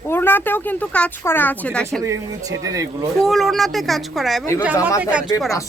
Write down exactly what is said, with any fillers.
ওড়নাতেও কিন্তু কাজ করা আছে, দেখেন ফুল ওড়নাতে কাজ করা এবং জামাতে কাজ করা।